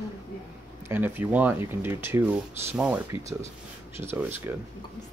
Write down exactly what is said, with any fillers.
And if you want, you can do two smaller pizzas, which is always good.